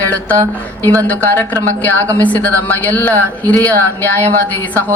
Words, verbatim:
ಹೇಳುತ್ತಾ ಈ ಒಂದು ಕಾರ್ಯಕ್ರಮಕ್ಕೆ ಆಗಮಿಸಿದ ನಮ್ಮ ಎಲ್ಲ ಹಿರಿಯ ನ್ಯಾಯವಾದಿ ಸಹೋದರ